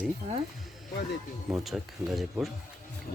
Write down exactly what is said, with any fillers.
Mouchak Gazipur.